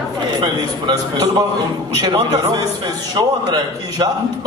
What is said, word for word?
Feliz por essa pessoa. Tudo bom? O cheiro melhorou? Quantas vezes fez show, André, aqui já?